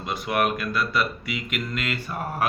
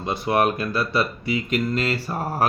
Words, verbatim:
number ਸਵਾਲ ਕਹਿੰਦਾ ਧਰਤੀ ਕਿੰਨੇ ਸਾਲ